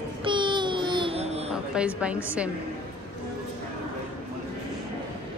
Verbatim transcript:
Papa is buying sim.